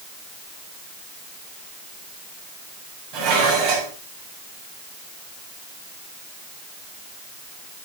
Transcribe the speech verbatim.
(no speech)